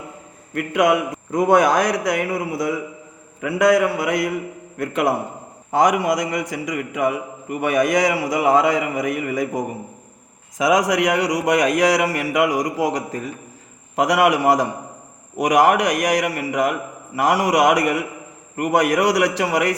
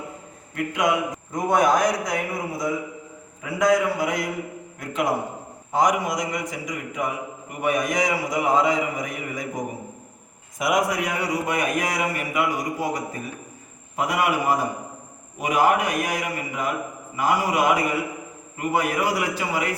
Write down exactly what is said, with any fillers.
விற்றால் ரூபாய் ஆயிரத்தி ஐநூறு முதல் ரெண்டாயிரம் வரையில் விற்கலாம். ஆறு மாதங்கள் சென்று விற்றால் ரூபாய் ஐயாயிரம் முதல் ஆறாயிரம் வரையில் விலை போகும். சராசரியாக ரூபாய் ஐயாயிரம் என்றால் ஒரு போகத்தில் பதினாலு மாதம். ஒரு ஆடு ஐயாயிரம் என்றால் நானூறு ஆடுகள் ரூபாய் இருபது லட்சம் வரை